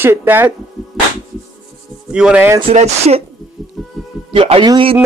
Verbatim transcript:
shit that? You wanna answer that shit? You, are you eating